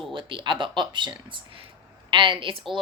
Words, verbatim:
with the other options. And it's all